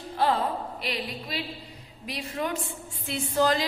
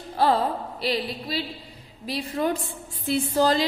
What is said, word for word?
A. A. Liquid. B. Fruits. C. Solid.